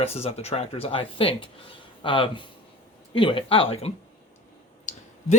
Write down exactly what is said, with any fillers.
dresses at the tractors, I think. Um, anyway, I like them.